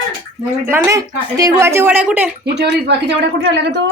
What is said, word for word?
Mummy ते गुळाच्या वड्या कुठे ठेवलीस? बाकीच्या वड्या कुठे ठेवल्या का तू?